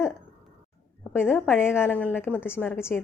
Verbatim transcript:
അപ്പോൾ ഇത് പഴയ കാലങ്ങളിലൊക്കെ മുത്തശ്ശിമാരൊക്കെ ചെയ്ത്